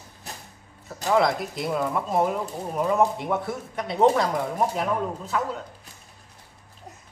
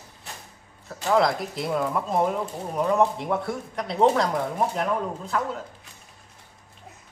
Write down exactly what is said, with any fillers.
Đó là cái chuyện mà móc môi nó, nó móc chuyện quá khứ cách đây bốn năm rồi, nó móc ra nói luôn, nó xấu đó.